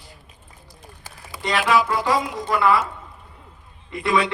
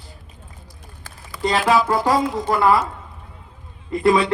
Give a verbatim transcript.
এটা প্রথম ঘোষণা ইতিমধ্যে